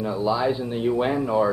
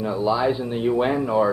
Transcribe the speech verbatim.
It lies in the U N or